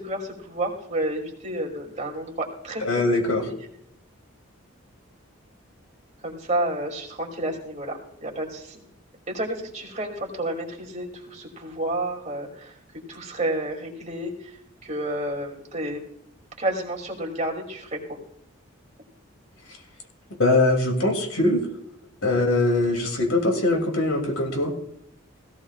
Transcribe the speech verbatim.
découvert ce pouvoir pour, heu, éviter, heu, d'un endroit très Ah d'accord. précis. Comme ça, heu, je suis tranquille à ce niveau-là, il y a pas de souci. Et toi, qu'est-ce que tu ferais une fois que tu aurais maîtrisé tout ce pouvoir, heu, que tout serait réglé, que, heu, tu es quasiment sûr de le garder, tu ferais quoi? Bah, je pense que, heu, je serais pas parti accompagner un peu comme toi.